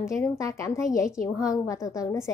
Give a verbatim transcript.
cho chúng ta cảm thấy dễ chịu hơn và từ từ nó sẽ